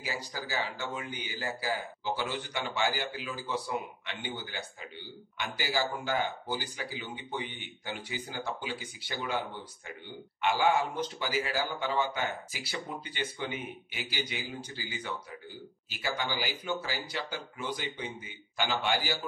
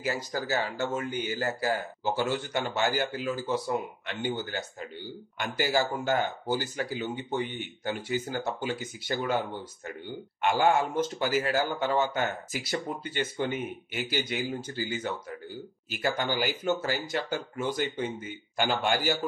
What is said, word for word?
Gangster గా అండవోల్ని ఏలాక ఒకరోజు తన భార్య పిల్లోడి కోసం అన్ని వదిలేస్తాడు. అంతేకాకుండా పోలీసులకి లొంగిపోయి తను చేసిన తప్పులకి శిక్ష కూడా అనుభవిస్తాడు. అలా ఆల్మోస్ట్ పదిహేడేళ్ల తర్వాత శిక్ష పూర్తి చేసుకుని ఏకే జైలు నుంచి రిలీజ్ అవుతాడు. ఇక తన లైఫ్ లో క్రైమ్ చాప్టర్ క్లోజ్ అయిపోయింది. తన భార్య